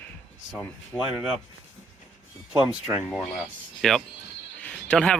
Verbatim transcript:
So I'm lining up the plumb string more or less. Yep. Don't have